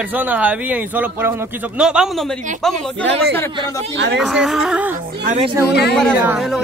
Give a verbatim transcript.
Personas habían y solo por eso no quiso. No, vámonos, me dijo, vámonos, yo no voy a estar esperando aquí. A veces, a veces uno para poderlo